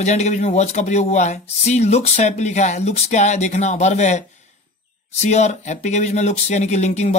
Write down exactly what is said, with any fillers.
Present के बीच में watch का प्रयोग हुआ है। सी लुक्स हैप्पी लिखा है, लुक्स क्या है, देखना, वर्ब है। सी और हैप्पी के बीच में लुक्स यानी कि लिंकिंग